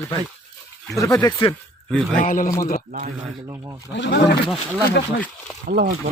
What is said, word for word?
ভাই আরে ভাই দেখছেন লা ইলাহা ইল্লাল্লাহ আল্লাহু আকবার আল্লাহু আকবার